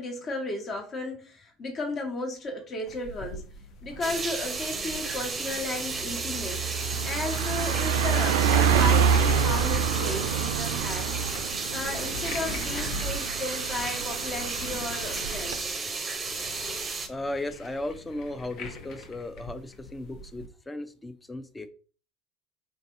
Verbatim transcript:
discoveries often become the most treasured ones because uh, they feel personal and intimate, as uh, if the find we found its place in the hand, uh, instead of being pushed there by popularity or trends. Uh, yes, I also know how discuss uh, how discussing books with friends deepens the